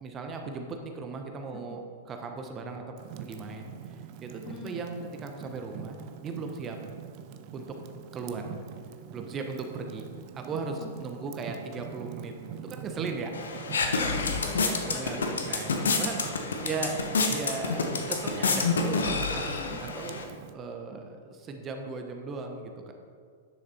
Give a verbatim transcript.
Misalnya aku jemput nih ke rumah, kita mau ke kampus bareng atau pergi main, gitu. Tipe yang ketika aku sampai rumah, dia belum siap untuk keluar, belum siap untuk pergi. Aku harus nunggu kayak tiga puluh menit. Itu kan ngeselin ya? Nah, ya, ya keselnya ada atau uh, sejam dua jam doang gitu kan.